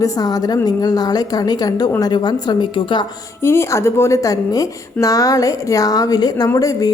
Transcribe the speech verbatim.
ഒരു സാധനം നിങ്ങൾ നാളെ കണി കണ്ട് ഉണരുവാൻ ശ്രമിക്കുക. ഇനി അതുപോലെ തന്നെ നാളെ രാവിലെ നമ്മുടെ